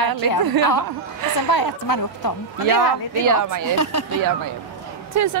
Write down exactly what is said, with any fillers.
Härligt. Ja. Och sen bara äter man upp dem. Men ja, det, det gör man ju. Det gör man ju. Tusen